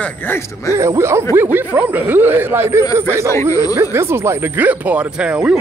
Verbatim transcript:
Gangster, man. Yeah, we, I'm, we we from the hood. Like this, this, this ain't no hood. This, this was like the good part of town. We